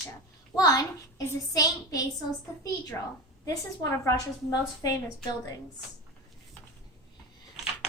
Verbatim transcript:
Russia. One is the Saint Basil's Cathedral. This is one of Russia's most famous buildings.